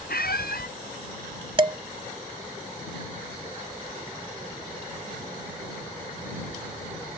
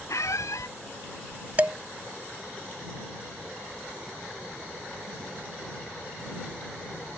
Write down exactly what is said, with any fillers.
(no speech)